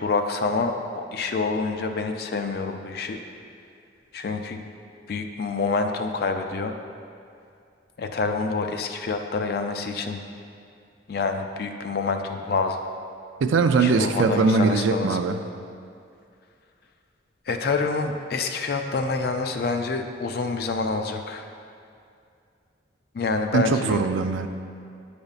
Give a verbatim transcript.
duraksama işi olunca ben hiç sevmiyorum bu işi. Çünkü büyük bir momentum kaybediyor. Ethereum'da o eski fiyatlara gelmesi için yani büyük bir momentum lazım. Ethereum sence eski fiyatlarına gelecek mi abi? Ethereum'un eski fiyatlarına gelmesi bence uzun bir zaman alacak. Yani Ben çok belki zor oluyorum ben.